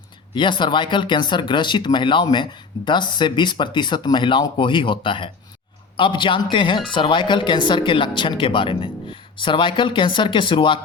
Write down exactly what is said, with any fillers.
यह cervical cancer ग्रसित महिलाओं में दस से बीस प्रतिशत महिलाओं को ही होता है। अब जानते हैं सर्वाइकल कैंसर के लक्षण के बारे में। सर्वाइकल कैंसर के शुरुआत